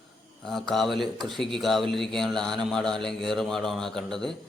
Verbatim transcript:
കാവൽ കൃഷിക്ക് കാവലിരിക്കാനുള്ള ആനമാടം അല്ലെങ്കിൽ ഏറുമാടമാണ് കണ്ടത്.